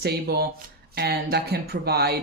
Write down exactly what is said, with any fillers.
table, and that can provide